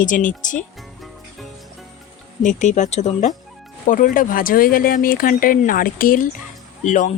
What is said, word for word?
ভেজে নিচ্ছি, দেখতেই পাচ্ছ তোমরা। পটলটা ভাজা হয়ে গেলে আমি এখানটায় নারকেল, লঙ্কা